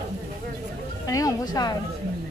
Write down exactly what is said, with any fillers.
อันนี้ของผู้ชาย